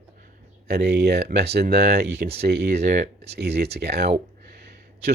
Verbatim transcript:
any uh, mess in there. You can see it easier, it's easier to get out.